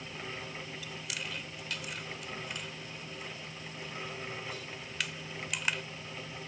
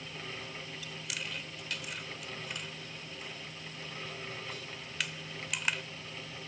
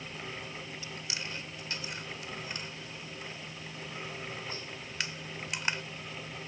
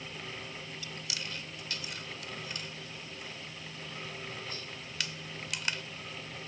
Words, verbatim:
(no speech)